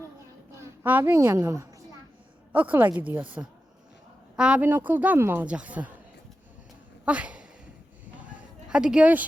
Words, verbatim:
Abin yanına mı? Okula gidiyorsun. Abin okuldan mı alacaksın? Ay. Hadi görüşürüz.